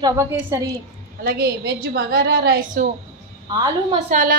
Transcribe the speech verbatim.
రవ్వ కేసరి, అలాగే veg bagara rice, ఆలు మసాలా,